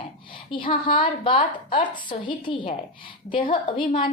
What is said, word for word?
यहाँ हार बात अर्थ सहित ही है। देह अभिमान